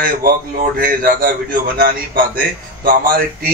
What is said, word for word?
workload है, ज्यादा video बना नहीं पाते, तो हमारी टीम